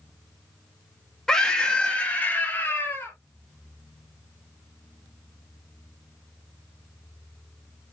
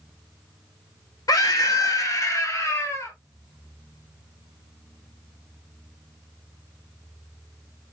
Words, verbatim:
(no speech)